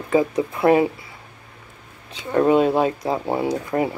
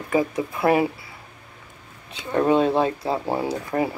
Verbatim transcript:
Got the print. I really like that one, the print